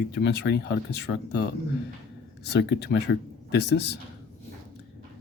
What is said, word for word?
Demonstrating how to construct the circuit to measure distance.